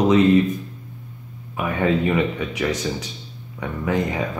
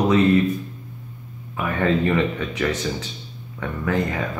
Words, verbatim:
believe I had a unit adjacent. I may have.